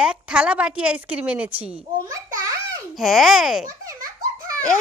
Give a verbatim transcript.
এক থালা বাটি আইসক্রিম এনেছি। হ্যাঁ।